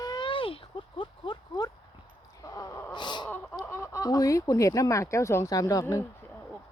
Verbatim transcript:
คุดคุดคุดคุดอุ้ยคุณเห็ดน้ำหมากแก้วสองสามดอกนึง